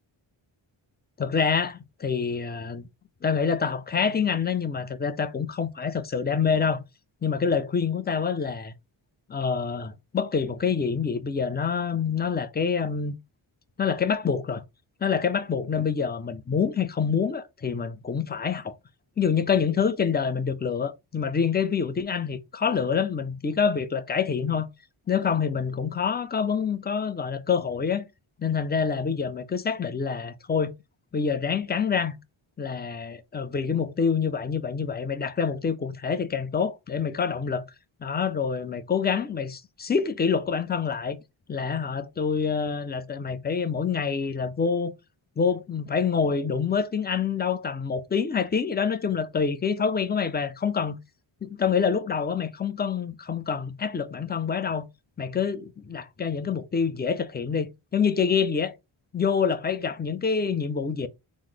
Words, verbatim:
Thật ra á, thì à, ta nghĩ là ta học khá tiếng Anh đó, nhưng mà thật ra ta cũng không phải thật sự đam mê đâu. Nhưng mà cái lời khuyên của tao á là ờ, bất kỳ một cái gì cũng vậy, bây giờ nó nó là cái um, nó là cái bắt buộc rồi. Nó là cái bắt buộc nên bây giờ mình muốn hay không muốn á, thì mình cũng phải học. Ví dụ như có những thứ trên đời mình được lựa, nhưng mà riêng cái ví dụ tiếng Anh thì khó lựa lắm, mình chỉ có việc là cải thiện thôi. Nếu không thì mình cũng khó có vấn có gọi là cơ hội á. Nên thành ra là bây giờ mày cứ xác định là thôi, bây giờ ráng cắn răng, là ờ, vì cái mục tiêu như vậy như vậy như vậy, mày đặt ra mục tiêu cụ thể thì càng tốt để mày có động lực. Đó, rồi mày cố gắng mày siết cái kỷ luật của bản thân lại, là họ tôi ờ, là tại mày phải mỗi ngày là vô vô phải ngồi đụng với tiếng Anh đâu tầm một tiếng hai tiếng gì đó, nói chung là tùy cái thói quen của mày. Và không cần, tao nghĩ là lúc đầu á mày không cần không cần áp lực bản thân quá đâu. Mày cứ đặt ra những cái mục tiêu dễ thực hiện đi, giống như chơi game vậy á, vô là phải gặp những cái nhiệm vụ dễ